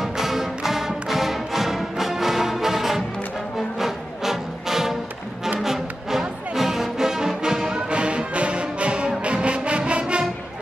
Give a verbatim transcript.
(no speech)